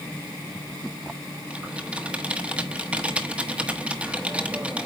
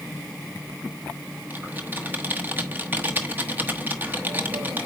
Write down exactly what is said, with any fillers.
(no speech)